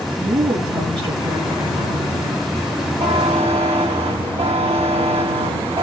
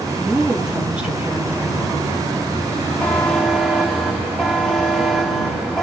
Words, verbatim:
Ruhetauschefeuerwehr.